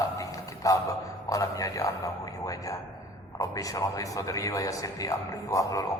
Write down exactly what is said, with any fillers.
kitab wa lam yaj'al lahu iwaja. Rabbi shrah li sadri wa yassir li amri wa hlul